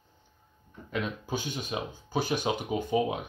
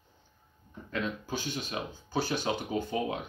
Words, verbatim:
and then push yourself, push yourself to go forward.